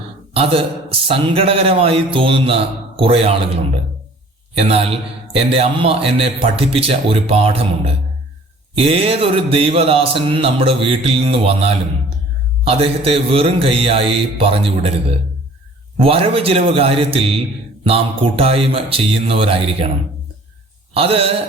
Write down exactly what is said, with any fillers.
അത് സങ്കടകരമായി തോന്നുന്ന കുറെ ആളുകളുണ്ട്. എന്നാൽ എൻ്റെ അമ്മ എന്നെ പഠിപ്പിച്ച ഒരു പാഠമുണ്ട്. ഏതൊരു ദൈവദാസൻ നമ്മുടെ വീട്ടിൽ നിന്ന് വന്നാലും അദ്ദേഹത്തെ വെറും കൈയായി പറഞ്ഞു വിടരുത്. വരവ് ചിലവ് കാര്യത്തിൽ നാം കൂട്ടായ്മ ചെയ്യുന്നവരായിരിക്കണം. അത്